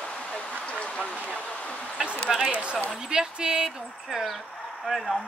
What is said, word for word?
Elle, c'est pareil, elle sort en liberté, donc euh, voilà, elle est en